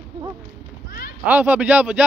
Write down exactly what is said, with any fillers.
Alpha, já, já.